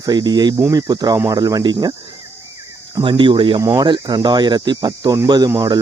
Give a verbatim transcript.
Five DI Bumiputera model வண்டிங்க. வண்டியுடைய model ரெண்டாயிரத்தி பத்தொன்பது மாடல்